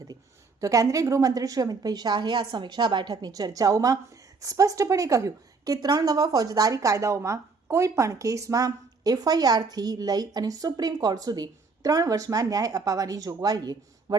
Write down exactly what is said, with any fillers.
હતી। તો કેન્દ્રીય ગૃહમંત્રી શ્રી અમિતભાઈ શાહે આ સમીક્ષા બેઠકની ચર્ચાઓમાં સ્પષ્ટપણે કહ્યું કે ત્રણ નવા ફોજદારી કાયદાઓમાં કોઈ પણ કેસમાં એફઆઈઆરથી લઈ અને સુપ્રીમ કોર્ટ સુધી ત્રણ વર્ષમાં ન્યાય અપાવવાની જોગવાઈએ